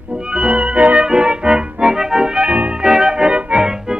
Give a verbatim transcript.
(no speech)